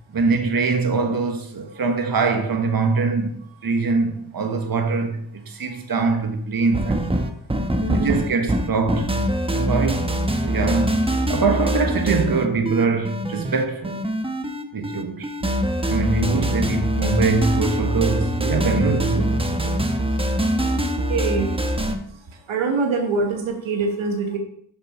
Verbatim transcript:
When it rains, all those from the high, from the mountain region, all those water it seeps down to the plains and it just gets blocked. Quite, yeah. Apart from that, it is good. People are respectful, which you would. I mean, we would say the Mumbai is good for girls. Yeah, Bangalore is good. Okay. I don't know then what is the key difference between